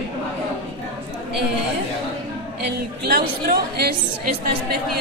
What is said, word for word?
Eh, el claustro es esta especie